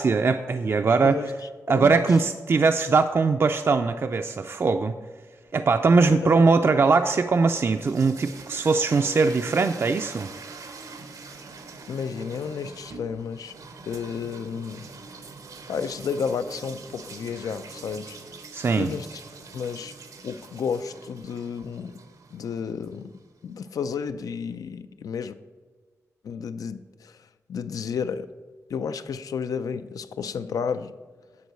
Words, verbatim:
É, e agora, agora é como se tivesses dado com um bastão na cabeça. Fogo. Epá, então, mas para uma outra galáxia, como assim? Um tipo, se fosses um ser diferente, é isso? Imagina, eu nestes temas, hum, ah, este da galáxia é um pouco viajar, sabes? Sim. Mas o que gosto de, de, de fazer e mesmo de, de, de dizer, eu acho que as pessoas devem se concentrar